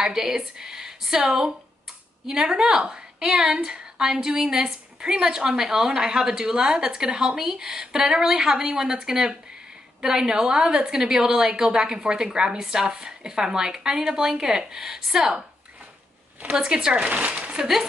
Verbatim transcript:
five days. So you never know. And I'm doing this pretty much on my own. I have a doula that's gonna help me, but I don't really have anyone that's gonna, that I know of, that's gonna be able to like go back and forth and grab me stuff if I'm like, I need a blanket. So let's get started. So this